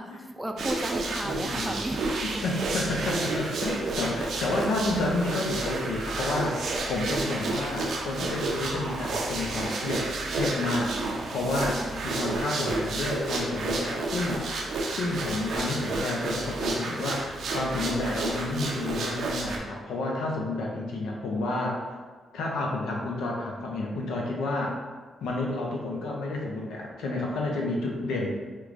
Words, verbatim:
พูดจะให้ชาเลยค่ะตอนนี้แต่ว่าถ้ามันจะมีก็ถือว่าดีเพราะว่าผมก็เห็นว่าคนที่มีความเครียดเครียดมากเพราะว่าเราถ้าเราเรื่องความเหนื่อยซึ่งซึ่งผมทำให้ผมได้ประสบว่าความเหนื่อยมันไม่ดีเพราะว่าถ้าสมมติแบบจริงๆอ่ะผมว่าถ้าเอาผมถามคุณจอยถามความเห็นคุณจอยคิดว่ามนุษย์เราทุกคนก็ไม่ได้สมบูรณ์แบบใช่ไหมครับก็เลยจะมีจุดเด่น